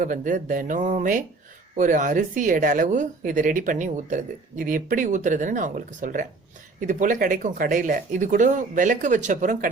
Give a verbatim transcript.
வந்து தினமே ஒரு அரிசி எடை அளவு இதை ரெடி பண்ணி ஊற்றுறது. இது எப்படி ஊற்றுறதுன்னு நான் உங்களுக்கு சொல்கிறேன். இது போல் கிடைக்கும் கடையில். இது கூட விளக்கு வச்சப்புறம்